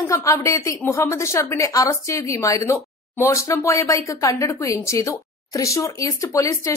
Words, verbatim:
സംഘം അവിടെ എത്തി മുഹമ്മദ് ഷർബിനെ അറസ്റ്റ് ചെയ്യുകയുമായിരുന്നു. മോഷണം പോയ ബൈക്ക് കണ്ടെടുക്കുകയും ചെയ്തു. Thrissur east police station